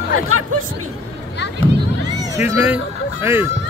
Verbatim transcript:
A guy pushed me. Excuse me? Hey.